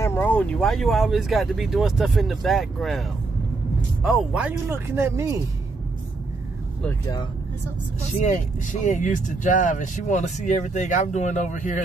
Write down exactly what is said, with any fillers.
camera on you. Why you always got to be doing stuff in the background? Oh, why you looking at me? Look, y'all. She ain't she ain't used to driving. She want to see everything I'm doing over here.